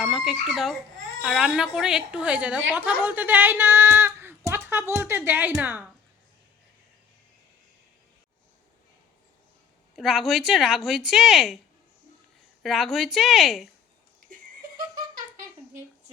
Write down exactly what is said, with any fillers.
আমাকে একটু দাও। আর রান্না করে একটু হয়ে যায়, দাও। কথা বলতে দেয় না, কথা বলতে দেয় না। রাগ হয়েছে, রাগ হয়েছে, রাগ হয়েছে।